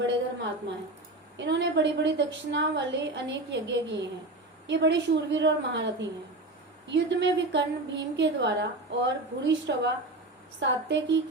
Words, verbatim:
बड़े धर्मात्मा हैं। इन्होंने बड़ी बड़ी दक्षिणा वाले अनेक यज्ञ किए हैं। ये बड़े शूरवीर और महारथी हैं। युद्ध में विकर्ण भीम के द्वारा और भूरिश्रवा सात्यकी